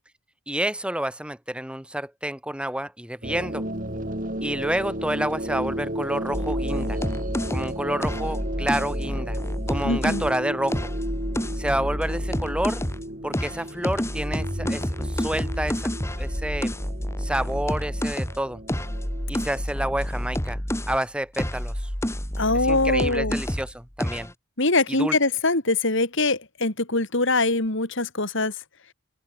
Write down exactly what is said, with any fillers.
Y eso lo vas a meter en un sartén con agua hirviendo, y luego todo el agua se va a volver color rojo guinda, como un color rojo claro guinda, como un Gatorade rojo. Se va a volver de ese color, porque esa flor tiene esa es suelta esa ese sabor, ese de todo, y se hace el agua de Jamaica a base de pétalos. Es increíble, es Oh. delicioso también, Mira, qué y dulce. interesante. Se ve que en tu cultura hay muchas cosas